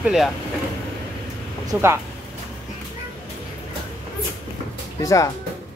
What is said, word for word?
Pilih ya? Suka? Bisa?